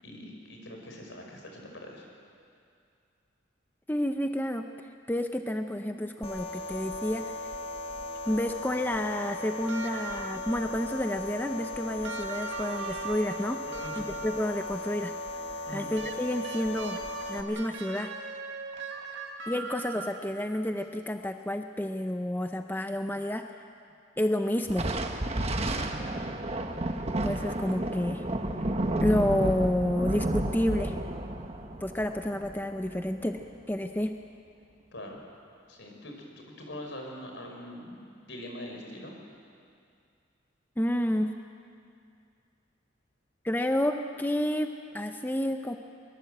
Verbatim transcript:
y, y creo que es esa la que está echando a perder. Sí, sí, sí, claro. Pero es que también, por ejemplo, es como lo que te decía. Ves con la segunda, bueno, con esto de las guerras, ves que varias ciudades fueron destruidas, ¿no? Y Ujú, después fueron reconstruidas. Al ujú, final siguen siendo la misma ciudad. Y hay cosas, o sea, que realmente replican tal cual, pero, o sea, para la humanidad es lo mismo. Por eso es como que lo discutible. Pues cada persona va a tener algo diferente que decir. claro, sí. ¿Tú, tú, tú, tú conoces algún, algún dilema del estilo? Mm, creo que así como